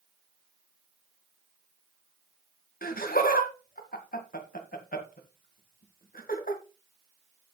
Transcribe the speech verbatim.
(no speech)